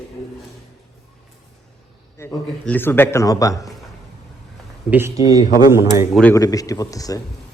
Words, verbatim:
লিচুর ব্যাগটা নাও বাবা, বৃষ্টি হবে মনে হয়, গুড়ি গুড়ি বৃষ্টি পড়তেছে।